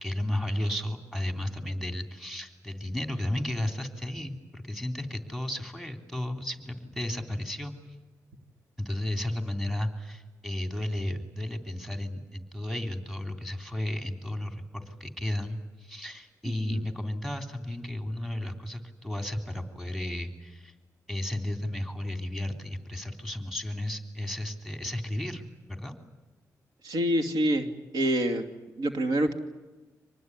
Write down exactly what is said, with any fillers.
que es lo más valioso, además también del, del dinero que también que gastaste ahí, porque sientes que todo se fue, todo simplemente desapareció. Entonces, de cierta manera, eh, duele, duele pensar en, en todo ello, en todo lo que se fue, en todos los recuerdos que quedan. Y me comentabas también que una de las cosas que tú haces para poder eh, eh, sentirte mejor y aliviarte y expresar tus emociones es, este, es escribir, ¿verdad? Sí, sí. Eh, lo primero